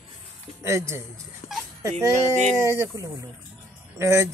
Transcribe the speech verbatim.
এই যে এই যে এই যে খুলে খুলে এই